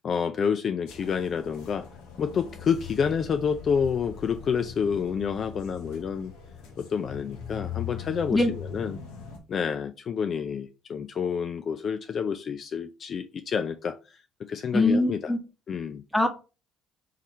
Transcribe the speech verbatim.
어 배울 수 있는 기간이라든가 뭐 또 그 기간에서도 또 그룹 클래스 운영하거나 뭐 이런 것도 많으니까 한번 네. 찾아보시면은 네 충분히 좀 좋은 곳을 찾아볼 수 있을지 있지 않을까 그렇게 생각이 음. 합니다. 음. 아